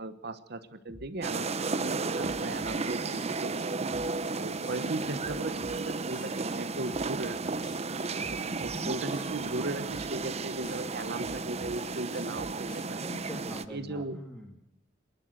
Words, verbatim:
পাঁচটা ছয়টার দিকে আমি কয়েকদিন চেষ্টা করেছি আসলে ফোনটাকে একটু দূরে রাখার জন্য। তো ফোনটা যদি দূরে রাখি সেক্ষেত্রে কিন্তু অ্যালার্মটা কিন্তু এই স্ক্রিনটা নাও হইতে পারে। আচ্ছা, আচ্ছা, আচ্ছা। এইজন্য হুম।